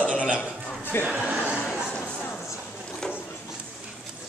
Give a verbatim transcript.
non l'ha.